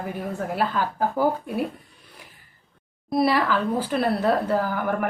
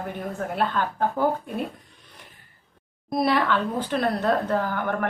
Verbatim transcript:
Videos ಅವೆಲ್ಲ ಹಾಕ್ತಾ ಹೋಗ್ತೀನಿ. ಇನ್ನು ಆಲ್ಮೋಸ್ಟ್ ನಂದು ದ ವರ್ಮಲ